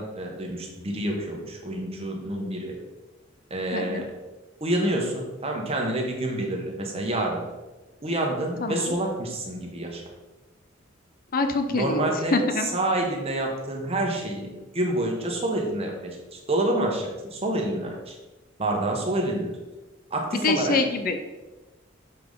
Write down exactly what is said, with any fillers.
Eee, duymuştum. Biri yapıyormuş, oyuncunun biri. Hı hı. Eee, uyanıyorsun, tamam mı? Kendine bir gün belirle. Mesela yarın. Uyandın ve Tamam. solakmışsın gibi yaşa. A, çok ilginç. Normalde sağ elinle yaptığın her şeyi gün boyunca sol elinle yapmaya çalış. Dolabı mı açacaksın? Sol elinle aç. Bardağı sol elinle tut. Bir Aktif de şey olarak gibi